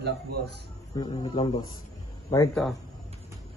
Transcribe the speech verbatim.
Lock, boss. Mm-mm, wait lang, boss. Bayad ka ah.